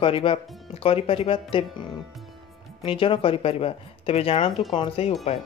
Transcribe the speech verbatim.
करिबा करि परिबा ते निजर करि परिबा तेबे जानतु कौन से उपाय।